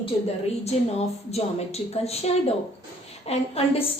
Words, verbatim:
into the region of geometrical shadow and understand